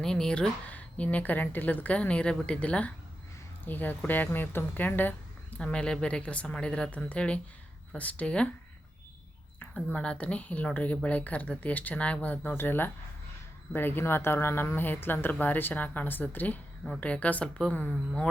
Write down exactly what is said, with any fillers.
ನೀರು ನಿನ್ನೆ ಕರೆಂಟ್ ಇಲ್ಲದಕ್ಕೆ ನೀರೇ ಬಿಟ್ಟಿದ್ದಿಲ್ಲ. ಈಗ ಕುಡಿಯೋಕೆ ನೀರು ತುಂಬ್ಕೊಂಡು ಆಮೇಲೆ ಬೇರೆ ಕೆಲಸ ಮಾಡಿದ್ರತ್ತಂಥೇಳಿ ಫಸ್ಟಿಗೆ ಅದು ಮಾಡತ್ತೀನಿ. ಇಲ್ಲಿ ನೋಡ್ರಿ ಈಗ ಬೆಳಗ್ಗೆ ಕರ್ದೈತಿ ಎಷ್ಟು ಚೆನ್ನಾಗಿ ಬಂದದ್ದು ನೋಡ್ರಿ. ಎಲ್ಲ ಬೆಳಗಿನ ವಾತಾವರಣ ನಮ್ಮ ಹಿತ್ಲಂದ್ರೆ ಭಾರಿ ಚೆನ್ನಾಗಿ ಕಾಣಿಸ್ತೈತೆ ರೀ ನೋಡ್ರಿ. ಯಾಕೆ ಸ್ವಲ್ಪ ಮೋಡ